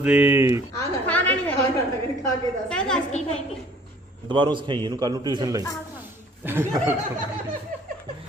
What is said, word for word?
ਦੇਖ ਖਾਣਾ ਨਹੀਂ ਹੈ ਖਾ ਕੇ ਦੱਸ ਮੈਂ ਦੱਸ ਕੀ ਖਾਏਂਗੇ ਦੁਬਾਰਾ ਸਿਖਾਈ ਇਹਨੂੰ ਕੱਲ ਨੂੰ ਟਿਊਸ਼ਨ ਲਈ